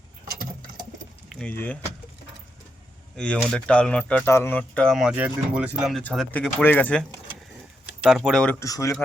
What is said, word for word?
এই যে এই আমাদের টাল নটটা টাল নটটা মাঝে একদিন বলেছিলাম যে ছাদের থেকে পড়ে গেছে, তারপরে ওর একটু শরীর খারাপ